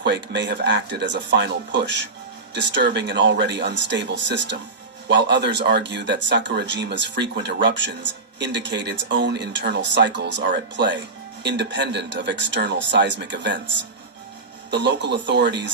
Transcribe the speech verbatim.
earthquake may have acted as a final push, disturbing an already unstable system, while others argue that Sakurajima's frequent eruptions indicate its own internal cycles are at play, independent of external seismic events. The local authorities